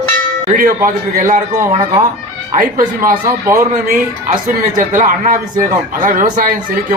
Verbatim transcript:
Video பார்த்துட்டு இருக்க எல்லாருக்கும் வணக்கம். ஐப்பசி மாசம் பௌர்ணமி அஸ்வினி நட்சத்திரத்துல அன்னாபிஷேகம், அதாவது விவசாயம் செழிக்க